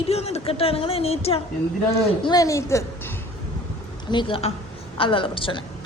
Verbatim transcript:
Video ഒന്നും എടുക്കട്ടെ. നിങ്ങൾ എണീറ്റാ, നിങ്ങൾ എണീക്ക് എണീക്ക്. ആ അല്ലല്ല പ്രശ്നം